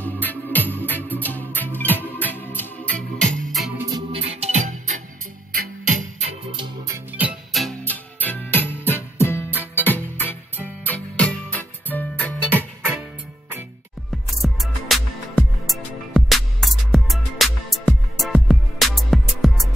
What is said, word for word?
(no speech)